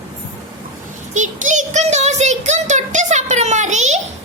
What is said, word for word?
இட்லிக்கும் தோசைக்கும் தொட்டு சாப்பிடுற மாதிரி